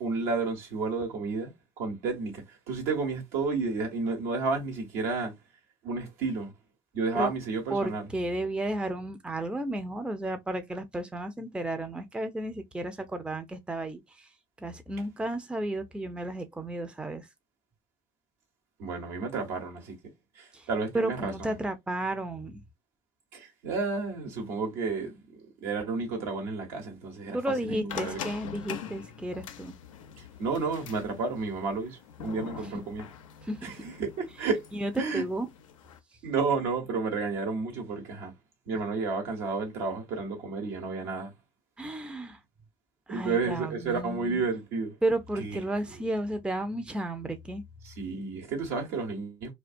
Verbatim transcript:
un ladroncíbalo de comida con técnica. Tú sí te comías todo y, y no, no dejabas ni siquiera un estilo. Yo dejaba Pero, mi sello ¿por personal. qué debía dejar un, algo de mejor? O sea, para que las personas se enteraran. No es que a veces ni siquiera se acordaban que estaba ahí. Casi, nunca han sabido que yo me las he comido, ¿sabes? Bueno, a mí me atraparon, así que tal vez Pero tengas ¿cómo te razón. atraparon? Ah, supongo que era el único trabón en la casa, entonces era Tú lo fácil dijiste, es encontrar el... que dijiste que eras tú. No, no, me atraparon, mi mamá lo hizo. Un día me encontró comida. Y no te pegó. No, no, pero me regañaron mucho porque, ajá, mi hermano llegaba cansado del trabajo esperando comer y ya no había nada. Ay, Entonces eso, eso era muy David. divertido. Pero ¿por qué ¿Qué? lo hacía? O sea, te daba mucha hambre, ¿qué? Sí, es que tú sabes que los niños